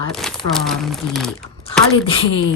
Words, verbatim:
from the holiday